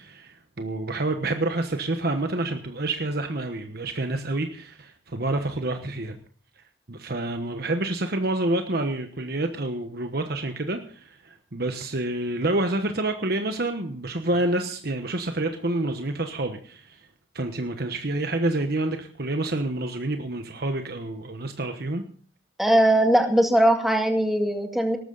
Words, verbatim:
وبحاول بحب اروح استكشفها عامه عشان متبقاش فيها زحمه قوي، مبيبقاش فيها ناس قوي، فبعرف اخد راحتي فيها. فما بحبش اسافر معظم الوقت مع الكليات او جروبات عشان كده. بس آه، لو هسافر تبع الكليه مثلا بشوف بقى الناس، يعني بشوف سفريات تكون منظمين فيها صحابي. فانت ما كانش في اي حاجه زي دي عندك في الكليه مثلا، المنظمين يبقوا من صحابك او او ناس تعرفيهم؟ آه لا بصراحة يعني كان